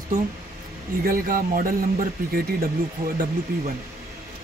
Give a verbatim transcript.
तो ईगल का model number P के T W W P one.